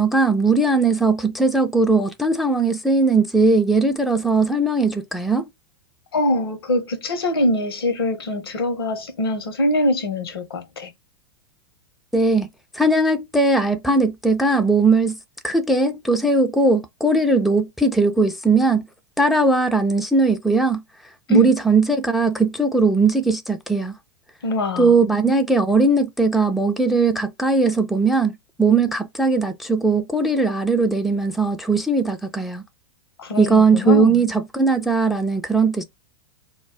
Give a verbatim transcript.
가 무리 안에서 구체적으로 어떤 상황에 쓰이는지 예를 들어서 설명해 줄까요? 어 그 구체적인 예시를 좀 들어가면서 설명해 주면 좋을 것 같아. 네, 사냥할 때 알파 늑대가 몸을 스- 크게 또 세우고 꼬리를 높이 들고 있으면 따라와 라는 신호이고요. 무리 응. 전체가 그쪽으로 움직이기 시작해요. 또 우와. 만약에 어린 늑대가 먹이를 가까이에서 보면 몸을 갑자기 낮추고 꼬리를 아래로 내리면서 조심히 다가가요. 그런 이건 거구나. 조용히 접근하자라는 그런 뜻.